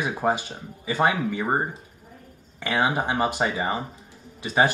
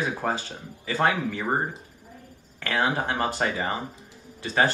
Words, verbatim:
Here's a question. If I'm mirrored and I'm upside down, does that